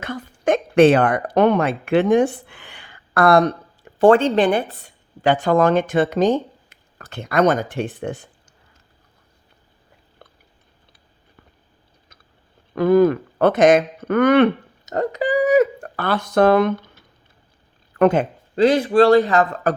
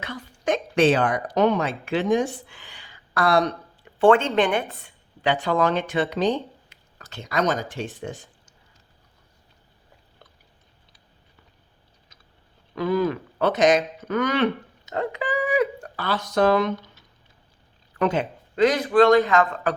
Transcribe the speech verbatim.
How thick they are. Oh my goodness. Um, forty minutes. That's how long it took me. Okay, I want to taste this. Mmm. Okay. Mmm. Okay. Awesome. Okay. These really have a